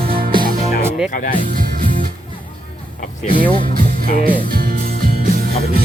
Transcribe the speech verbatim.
เป็นเล็กเข้าได้ปรับเสียงนิ้วโอเคเข้าไปที่